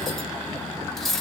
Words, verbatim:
(no speech)